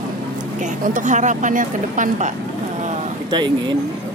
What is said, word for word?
Oke, untuk harapannya ke depan Pak? Uh... Kita ingin